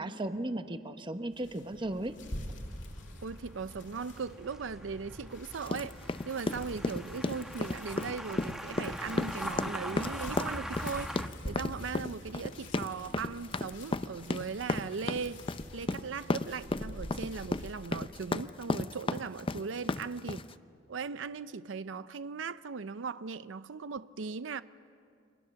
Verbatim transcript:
Cá sống nhưng mà thịt bò sống em chưa thử bao giờ ấy. Ôi thịt bò sống ngon cực, lúc mà đến đấy chị cũng sợ ấy. Nhưng mà sau thì kiểu những thôi mình đã đến đây rồi thì phải ăn cái món đấy, không ăn được thì thôi. Thế xong họ mang ra một cái đĩa thịt bò băm sống, ở dưới là lê, lê cắt lát ướp lạnh, xong ở trên là một cái lòng đỏ trứng, xong rồi trộn tất cả mọi thứ lên ăn thì ôi em ăn em chỉ thấy nó thanh mát, xong rồi nó ngọt nhẹ, nó không có một tí nào